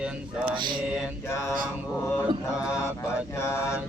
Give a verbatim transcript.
เนนจังวุฒาปัจจ